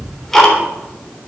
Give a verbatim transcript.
(no speech)